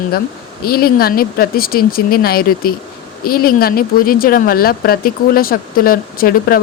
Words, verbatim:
లింగం. ఈ లింగాన్ని ప్రతిష్ఠించింది నైరుతి. ఈ లింగాన్ని పూజించడం వల్ల ప్రతికూల శక్తుల చెడు ప్రభావం